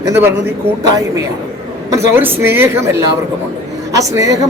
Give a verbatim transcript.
എന്ന് പറയുന്നത് ഈ കൂട്ടായ്മയാണ്. മനസ്സിലാവും, ഒരു സ്നേഹം എല്ലാവർക്കും ഉണ്ട്. ആ സ്നേഹം